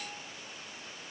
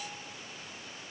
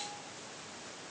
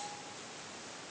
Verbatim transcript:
(no speech)